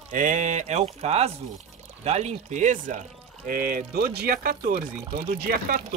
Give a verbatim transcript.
é, é o caso da limpeza é, do dia quatorze. Então, do dia quatorze...